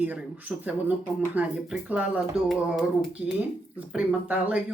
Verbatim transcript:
вірив, що це воно допомагає. Приклала до руки, примотала